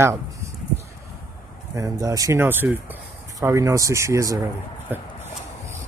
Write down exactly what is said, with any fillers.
out. And uh, she knows who, probably knows who she is already.